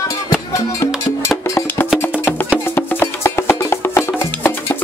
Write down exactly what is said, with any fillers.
(no speech)